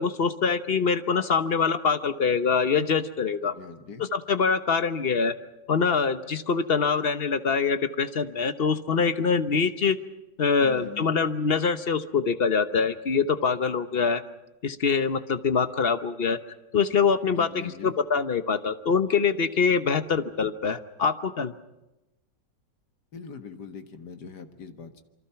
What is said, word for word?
वो सोचता है कि मेरे को ना सामने वाला पागल कहेगा या जज करेगा। हाँ जी। तो सबसे बड़ा कारण ये है और ना जिसको भी तनाव रहने लगा है या डिप्रेशन में है तो उसको ना एक ना नीच अ, जो हुँ, मतलब नज़र से उसको देखा जाता है कि ये तो पागल हो गया है, इसके मतलब दिमाग खराब हो गया है। तो इसलिए वो अपनी हाँ बातें जी, हाँ किसी को जी। बता नहीं पाता। तो उनके लिए देखिए ये बेहतर विकल्प है। आपको क्या लगता है? बिल्कुल, बिल्कुल। देखिए, मैं जो है आपकी इस बात से